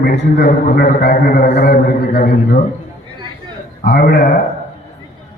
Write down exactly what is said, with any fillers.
Medicine చదువుకుంటున్నాడు Kakinada Rangaraya medical కాలేజీలో. ఆవిడ